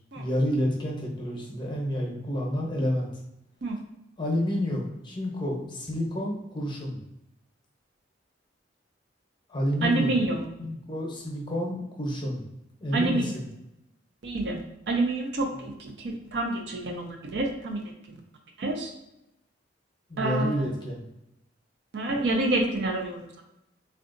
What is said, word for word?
Hı, yarı iletken teknolojisinde en yaygın kullanılan element. hı. Alüminyum, çinko, silikon, kurşun. Alüminyum, Alüminyum. çinko, silikon, kurşun. Emin Alüminyum. misin? Değilim. Alüminyum çok ki- ki- tam geçirgen olabilir. Tam iletken olabilir. Yarı Ee, iletken. ha, yarı iletkenler arıyoruz.